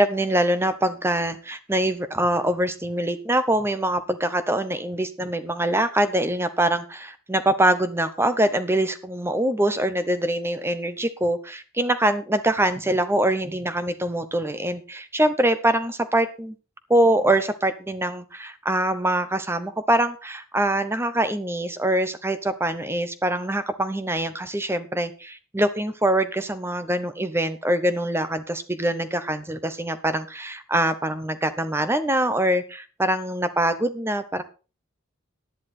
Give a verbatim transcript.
din lalo na pagka nai ah, overstimulate na ako, may mga pagkakataon na imbes na may mga lakad dahil nga parang napapagod na ako agad, ang bilis kong maubos or nade-drain na yung energy ko, kinakan nagka-cancel ako or hindi na kami tumutuloy. And siyempre parang sa part ko or sa part din ng, ah, mga kasama ko parang, ah, nakakainis or sa kahit papaano is parang nakakapanghinayang kasi siyempre looking forward ka sa mga gano'ng event or gano'ng lakad ta's biglang nagka-cancel kasi nga parang, ah, parang nagkatamaran na or parang napagod na, parang